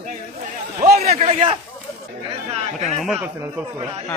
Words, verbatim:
ಹೋಗ್ರಿ ಆ ಕಡೆಗೆ. ಮತ್ತೆ ನಂಬರ್ ಕೊಡ್ತೀನಿ, ಅದು ಕಳ್ಸ್ಕೊಡು.